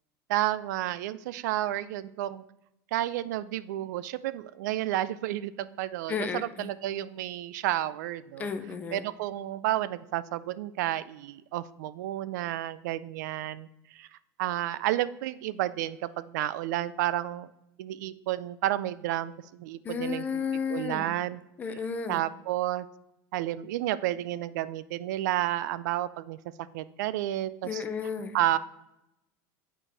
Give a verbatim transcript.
Tama, yung sa shower yun kung kaya na dibuhos siyempre ngayon lalo mainit ang panahon masarap Mm. talaga yung may shower 'no. Pero Mm. kung halimbawa nagsasabon ka i-off mo muna ganyan. Ah, alam ko yung iba din kapag naulan parang iniipon parang may drum ta's iniipon nila yung tubig Hmm, ulan. mm. Tapos halim yun nga puwedeng yun ang gamitin nila halimbawa 'pag may sasakyan ka rin ta's, Mm. ah